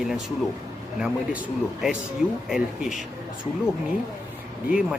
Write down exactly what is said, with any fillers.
Suluh. Nama dia Suluh, S U L H. Suluh ni dia